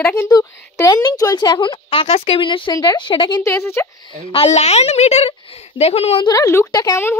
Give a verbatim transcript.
এটা কিন্তু ট্রেন্ডিং চলছে এখন আকাশ ক্যাবিনেট সেন্টার, সেটা কিন্তু এসেছে। আর লায়ন মিটের দেখুন বন্ধুরা লুকটা কেমন